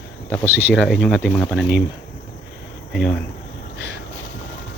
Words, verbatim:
tapos sisirain yung ating mga pananim. Ayun.